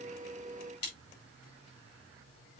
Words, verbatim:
(no speech)